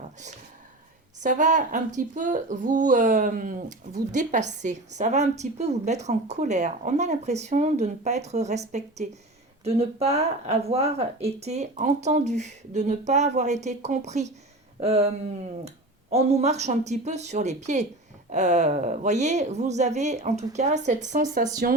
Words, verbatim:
Ça va un petit peu vous, euh, vous dépasser, ça va un petit peu vous mettre en colère. On a l'impression de ne pas être respecté, de ne pas avoir été entendu, de ne pas avoir été compris. Euh, on nous marche un petit peu sur les pieds. Vous euh, voyez, vous avez en tout cas cette sensation